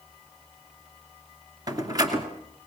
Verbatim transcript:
(no speech)